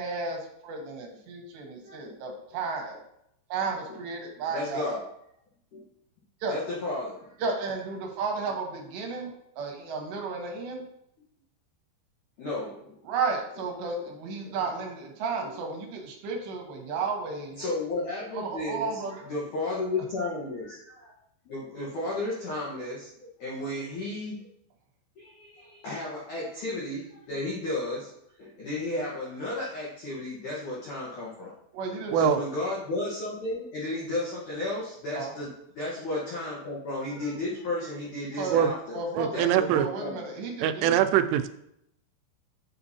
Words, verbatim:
past, present, and future in the sense of time. Time was created by That's God. God. Yeah. That's the Father. Yeah, and do the Father have a beginning, a, a middle, and an end? No. Right, so because he's not limited to time. So when you get the scripture with Yahweh. So what happens hold on, is on, the Father is timeless. The, the Father is timeless, and when he have an activity that he does, and then he have another activity, that's where time comes from. Well, you just well, when God does something, and then he does something else, that's the that's where time comes from. He did this first, and he did this well, after. Well, an effort, an effort to